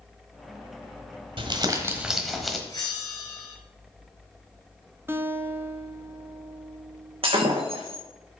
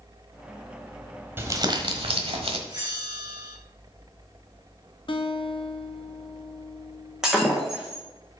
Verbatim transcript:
(no speech)